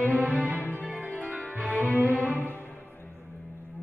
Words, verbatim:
(no speech)